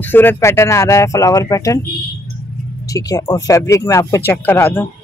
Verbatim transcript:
खूबसूरत पैटर्न आ रहा है, फ्लावर पैटर्न, ठीक है। और फैब्रिक में आपको चेक करा दूं,